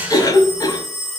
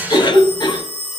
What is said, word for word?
(no speech)